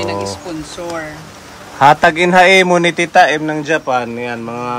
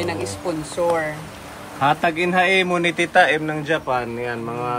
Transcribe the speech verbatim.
Nag-sponsor. Hatagin hae mo ni Tita M ng Japan. Yan, mga